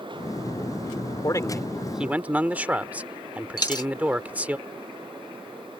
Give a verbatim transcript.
Accordingly, he went among the shrubs, and perceiving the door concealed